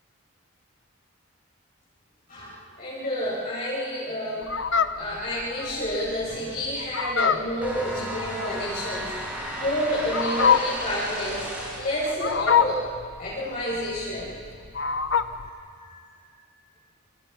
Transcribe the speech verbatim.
And uh, I uh, uh, I wish uh, the city had uh, more smooth connections, more uh, neighborly kindness, less auto atomization.